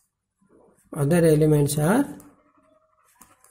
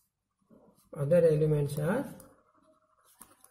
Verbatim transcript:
Other elements are